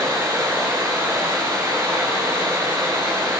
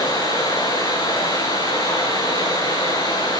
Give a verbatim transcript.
(no speech)